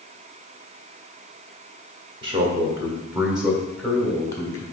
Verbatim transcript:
Shell filter brings up parallel to